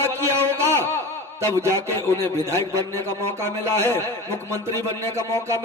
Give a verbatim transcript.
किया होगा, तब जाके उन्हें विधायक बनने का मौका मिला है, मुख्यमंत्री बनने का मौका